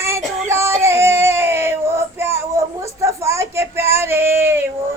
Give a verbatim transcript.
दुलारे वो प्या वो मुस्तफा के प्यारे वो